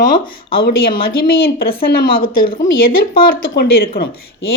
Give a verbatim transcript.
அவருடைய மகிமையின் பிரசன்னமாகத்திற்கும் எதிர்பார்த்து கொண்டிருக்கிறோம்.